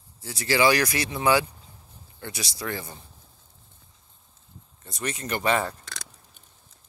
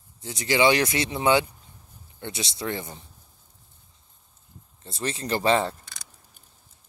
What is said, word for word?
Did you get all your feet in the mud? Or just three of them? Because we can go back.